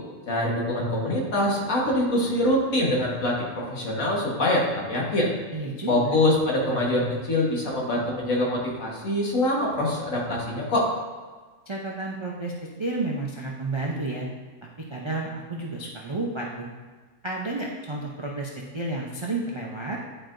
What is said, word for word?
Cari dukungan komunitas atau diskusi rutin dengan pelatih profesional supaya tetap yakin. Iya juga. Fokus pada kemajuan kecil bisa membantu menjaga motivasi selama proses adaptasinya kok. Catatan progres kecil memang sangat membantu ya. Tapi kadang aku juga suka lupa tuh. Ada nggak contoh progres kecil yang sering terlewat?